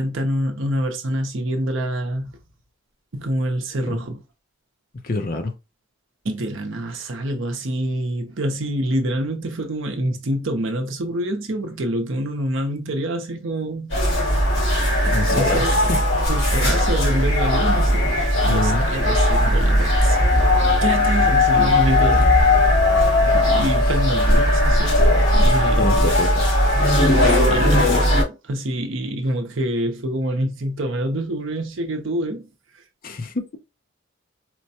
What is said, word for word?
una persona así viéndola como el cerrojo. Qué raro. Y de la nada salgo así, así literalmente fue como el instinto menos de supervivencia, porque lo que uno normalmente haría así como... así, y como que fue como el instinto menos de supervivencia que tuve.